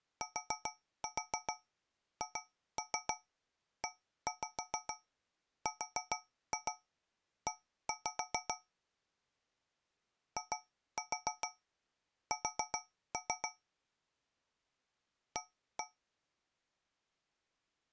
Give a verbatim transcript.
(no speech)